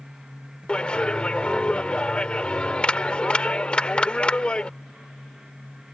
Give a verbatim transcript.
Like